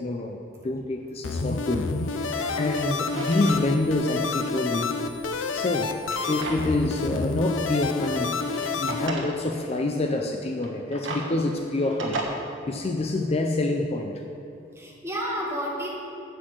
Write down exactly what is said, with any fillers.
no, no, don't take this, it's not good. And these vendors actually told me, sir, if it is uh, not pure honey, you have lots of flies that are sitting on it. That's because it's pure honey. You see, this is their selling point. Yeah, got it.